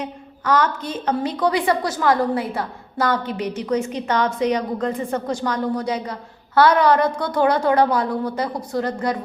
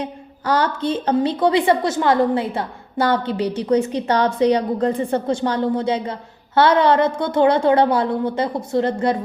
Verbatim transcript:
आपकी अम्मी को भी सब कुछ मालूम नहीं था, ना आपकी बेटी को इस किताब से या गूगल से सब कुछ मालूम हो जाएगा। हर औरत को थोड़ा थोड़ा मालूम होता है खूबसूरत घर